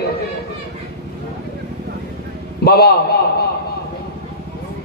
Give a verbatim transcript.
বাবা